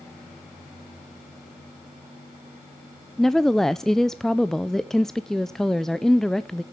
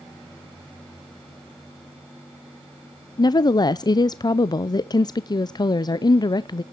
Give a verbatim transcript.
Nevertheless, it is probable that conspicuous colors are indirectly